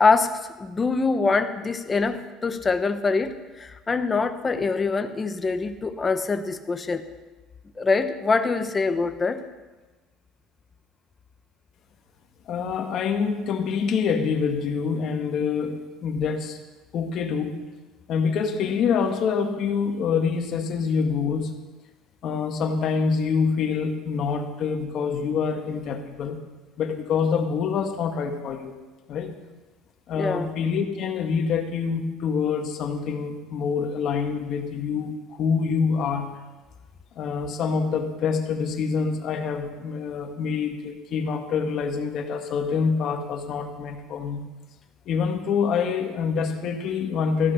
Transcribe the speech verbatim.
asks, do you want this enough to struggle for it? And not for everyone is ready to answer this question, right? What you will say about that? Uh, I completely agree with you, and uh, that's okay too. And because failure also help you uh, reassesses your goals. Uh, sometimes you fail not uh, because you are incapable, but because the goal was not right for you, right? Uh, Yeah. failure can redirect you towards something more aligned with you, who you are. Uh, some of the best decisions I have uh, made came after realizing that a certain path was not meant for me. Even though I uh, desperately wanted